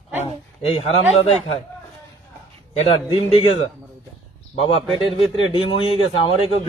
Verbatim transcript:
এই হারামজাদাই খায়। এটা ডিম ডিগে যা বাবা, পেটের ভিতরে ডিম হয়ে গেছে, আমারে কেউ